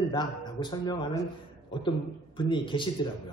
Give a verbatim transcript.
라고 설명하는 어떤 분이 계시더라고요.